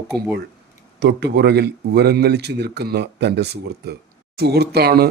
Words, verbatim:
നോക്കുമ്പോൾ തൊട്ടുപുറകിൽ വിറങ്ങലിച്ചു നിൽക്കുന്ന തൻ്റെ സുഹൃത്ത് സുഹൃത്താണ്